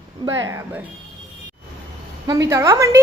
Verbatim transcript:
બરાબર. મમ્મી તળવા માંડી?